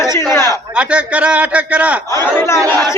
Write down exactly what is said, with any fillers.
अटक करा अटक करा